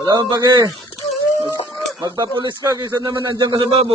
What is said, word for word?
Alam pag eh, magpapulis ka, kaysa naman andyan ka sa babo.